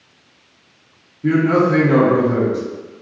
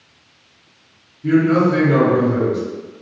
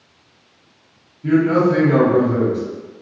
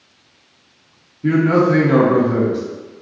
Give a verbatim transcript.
You nothing are bothered.